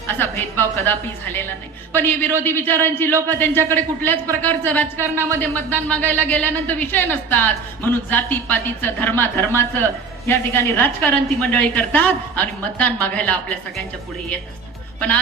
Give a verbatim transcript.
असा भेदभाव कदापि झालेला नाही. पण ही विरोधी विचारांची लोक त्यांच्याकडे कुठल्याच प्रकारचं राजकारणामध्ये मतदान मागायला गेल्यानंतर विषय नसतात. म्हणून जाती पातीचं धर्मा धर्माचं या ठिकाणी राजकारण ती मंडळी करतात आणि मतदान मागायला आपल्या सगळ्यांच्या पुढे येत असतात.